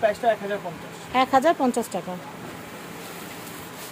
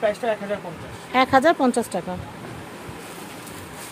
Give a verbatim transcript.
এক হাজার পঞ্চাশ টাকা।